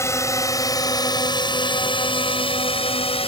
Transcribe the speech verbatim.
(no speech)